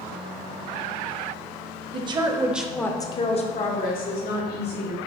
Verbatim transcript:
The chart which plots Carol's progress is not easy to